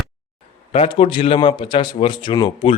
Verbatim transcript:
રાજકોટ જિલ્લામાં પચાસ વર્ષ જૂનો પુલ